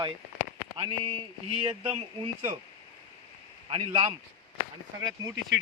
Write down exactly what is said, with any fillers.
आहे आणि ही एकदम उंच आणि लांब आणि सगळ्यात मोठी शिडी